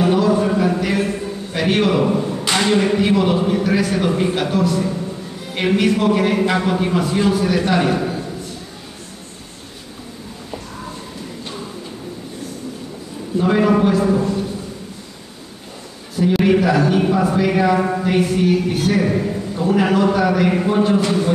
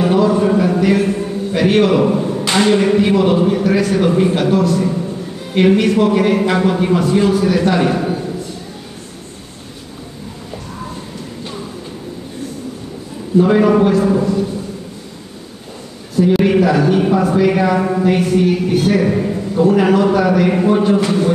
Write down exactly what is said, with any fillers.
honor del plantel periodo año lectivo dos mil trece dos mil catorce, el mismo que a continuación se detalla. Noveno puesto, señorita Nipaz Vega Daisy Picer, con una nota de ocho cincuenta.